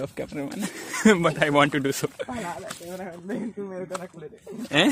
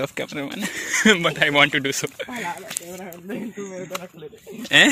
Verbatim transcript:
of cameraman, but I want to do so. Eh?